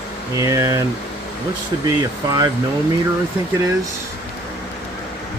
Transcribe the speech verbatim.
and it looks to be a five millimeter, I think it is.